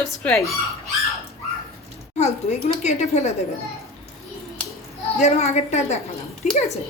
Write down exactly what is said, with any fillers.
Subscribe. ফালতু এগুলো কেটে ফেলে দেবেন যেরকম আগেরটা দেখালাম, ঠিক আছে?